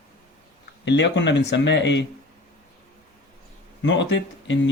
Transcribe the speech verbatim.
اللي كنا بنسميها ايه؟ نقطة